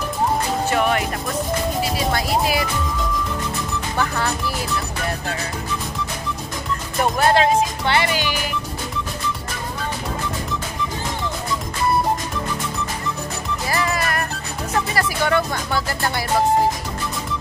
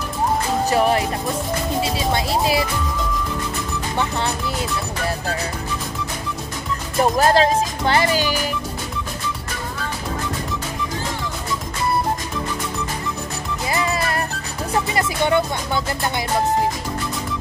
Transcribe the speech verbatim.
enjoy. Tapos hindi din mainit, mahangin ang weather. The weather is inviting. Yeah. Kung sa Pinas siguro maganda ngayon mag-swimming.